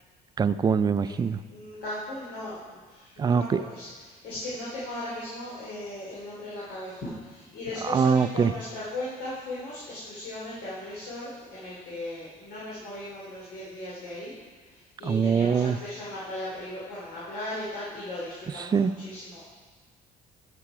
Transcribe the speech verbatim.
Cancún, me imagino. Cancún no, Ah, no, ok. es que no tengo ahora mismo eh, el nombre en la cabeza. Y después Ah, también ok. por nuestra cuenta fuimos exclusivamente a un resort en el que no nos movimos los diez días de ahí y teníamos Oh, acceso a una playa privada, bueno, una playa y tal, y lo disfrutamos sí. muchísimo.